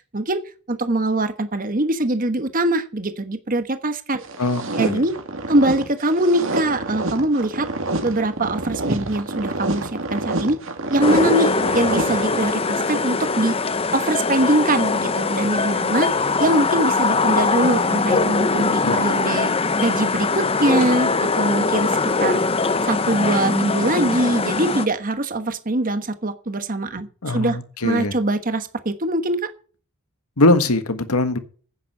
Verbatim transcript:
Mungkin untuk mengeluarkan padahal ini bisa jadi lebih utama begitu, diprioritaskan. Dan Oke. ini kembali ke kamu nih, Kak, eee, kamu melihat beberapa overspending yang sudah kamu siapkan saat ini, yang mana nih yang bisa diprioritaskan untuk di-overspending-kan begitu, dan yang mana yang mungkin bisa ditunda dulu, entah itu mungkin di periode gaji berikutnya atau mungkin sekitar satu, dua minggu lagi. Jadi tidak harus overspending dalam satu waktu bersamaan. Sudah pernah Oke. coba cara seperti itu mungkin, Kak? Belum sih, kebetulan bel